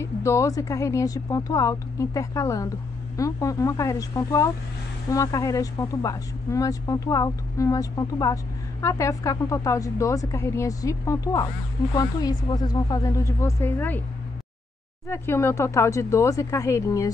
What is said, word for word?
doze carreirinhas de ponto alto, intercalando um, uma carreira de ponto alto, uma carreira de ponto baixo, uma de ponto alto, uma de ponto baixo, até eu ficar com um total de doze carreirinhas de ponto alto. Enquanto isso, vocês vão fazendo o de vocês aí. Aqui o meu total de doze carreirinhas